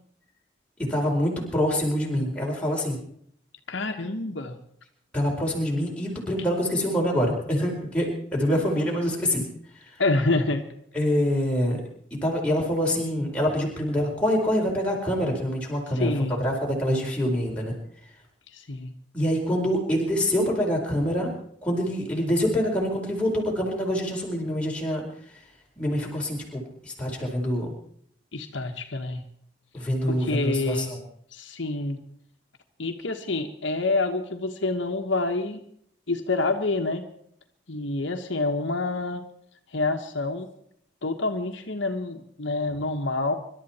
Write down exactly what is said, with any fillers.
e tava muito próximo de mim. Ela fala assim, Caramba! tava próximo de mim e do primo dela que eu esqueci o nome agora. Porque é da minha família, mas eu esqueci. É, e, tava, e ela falou assim, ela pediu pro primo dela, corre, corre, vai pegar a câmera, que realmente uma câmera Sim, fotográfica daquelas de filme ainda, né? sim. E aí quando ele desceu pra pegar a câmera, quando ele, ele desceu pra pegar a câmera, quando ele voltou com a câmera, o negócio já tinha sumido. Minha mãe já tinha. Minha mãe ficou assim, tipo, estática, vendo, Estática, né? vendo, vendo a Porque, situação. sim. E porque, assim, é algo que você não vai esperar ver, né? E, assim, é uma reação totalmente, né, né, normal